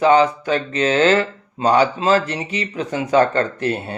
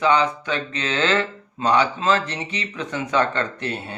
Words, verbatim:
शास्त्रज्ञ महात्मा जिनकी प्रशंसा करते हैं